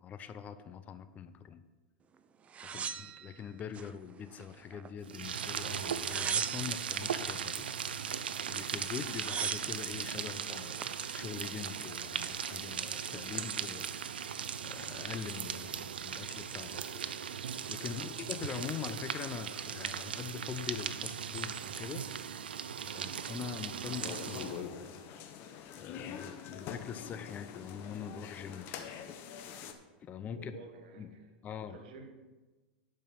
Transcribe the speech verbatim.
معرفش اروح اقعد في مطعم اكل مكرونه. لكن لكن البرجر والبيتزا والحاجات ديت بالنسبه لي انا هي اصلا ما بتعملش كده. اللي في البيت بيبقى حاجه كده ايه شبه شغل جيم كده، يعني حاجه تقليل كده اقل من الاكل بتاعنا. لكن كده في العموم على فكره انا يعني على قد حبي للفاست فود وكده، انا مهتم اصلا بالاكل الصحي يعني في العموم. انا بروح جيم فممكن اه